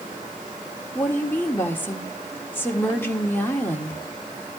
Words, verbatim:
What do you mean by sub submerging the island?